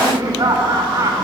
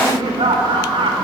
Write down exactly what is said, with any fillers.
(no speech)